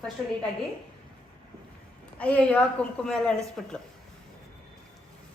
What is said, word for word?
First ನೀಟಾಗಿ. ಅಯ್ಯಯ್ಯೋ ಕುಂಕುಮ ಎಲ್ಲ ಎಳಿಸ್ಬಿಟ್ಲು.